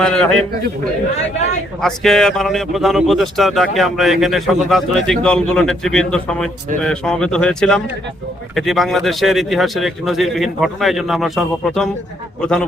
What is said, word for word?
আজকে মাননীয় প্রধান উপদেষ্টা ডাকে আমরা এখানে সকল রাজনৈতিক দলগুলো নেতৃবৃন্দ সমবেত হয়েছিলাম। এটি বাংলাদেশের ইতিহাসের একটি নজিরবিহীন ঘটনা। এই জন্য আমরা সর্বপ্রথম প্রধান